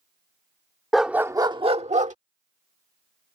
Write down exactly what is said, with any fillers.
(no speech)